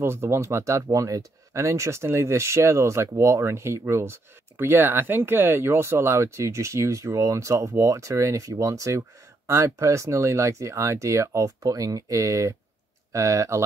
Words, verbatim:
Those are the ones my dad wanted. And interestingly, they share those like water and heat rules. But yeah, I think uh, you're also allowed to just use your own sort of water terrain if you want to. I personally like the idea of putting a, uh, a